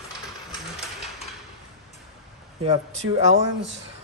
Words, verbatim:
You have two Allens.